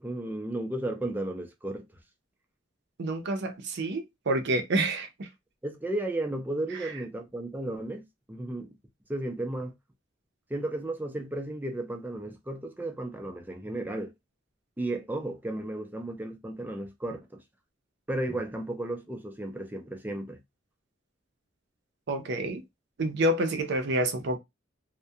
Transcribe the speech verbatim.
Mm, nunca usar pantalones cortos. Nunca, sa- sí, porque Es que de ahí a no poder usar nunca pantalones, se siente más, siento que es más fácil prescindir de pantalones cortos que de pantalones en general. Y eh, ojo, que a mí me gustan mucho los pantalones cortos, pero igual tampoco los uso siempre, siempre, siempre. ok, yo pensé que te referías un poco.